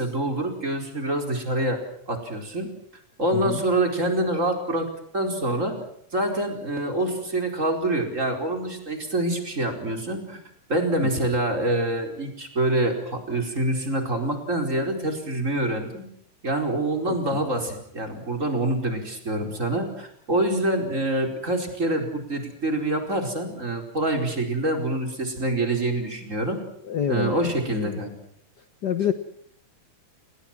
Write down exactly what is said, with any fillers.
doldurup göğsünü biraz dışarıya atıyorsun. Ondan Hı-hı. sonra da kendini rahat bıraktıktan sonra zaten e, o su seni kaldırıyor. Yani onun dışında ekstra hiçbir şey yapmıyorsun. Ben de mesela e, ilk böyle ha- e, suyun üstüne kalmaktan ziyade ters yüzmeyi öğrendim. Yani o ondan daha basit. Yani buradan onu demek istiyorum sana. O yüzden e, birkaç kere bu dediklerimi yaparsan e, kolay bir şekilde bunun üstesinden geleceğini düşünüyorum. E, o Eyvallah. şekilde kanka. Ya bir de